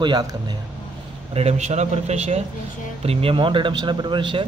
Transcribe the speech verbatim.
को याद करने हैं। Redemption of preference share, premium on redemption of preference share,